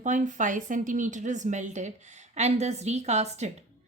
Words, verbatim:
zero point five centimeter is melted and thus recast it.